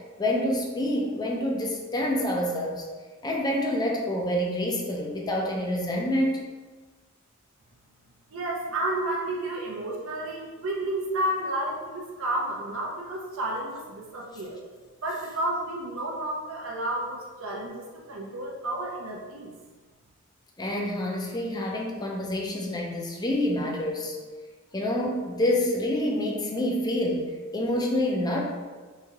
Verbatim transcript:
when to speak, when to distance ourselves, and when to let go very gracefully without any resentment. Yes, and when we grow emotionally, we think that life is calmer not because challenges disappear, but because we no longer allow those challenges to control our inner peace. And honestly, having conversations like this really matters. You know, this really makes me feel emotionally not